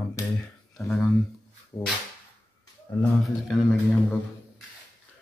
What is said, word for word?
यहाँ पे तलागंग वो अल्लाह हाफिज़ कहने लगे हम लोग।